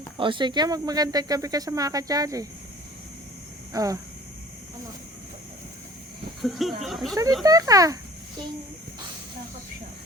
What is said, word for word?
O sige, magmagandang gabi ka sa mga kadyali. O. Ano? Salita ka.